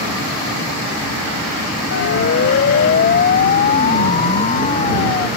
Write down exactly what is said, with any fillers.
(no speech)